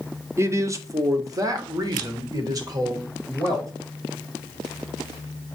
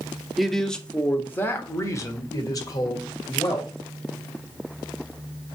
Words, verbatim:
It is for that reason it is called wealth.